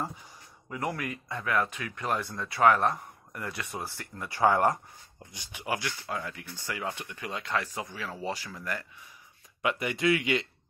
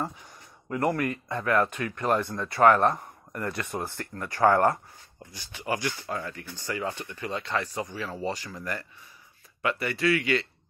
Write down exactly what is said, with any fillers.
We normally have our two pillows in the trailer, and they just sort of sit in the trailer. I've just, I've just, I don't know if you can see, but I've took the pillowcase off. We're going to wash them and that. But they do get